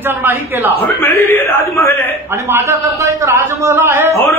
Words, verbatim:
विचार नाही केला. मेरे लिए राजमहल है आणि माझ्याकरता एक राजमहल आहे.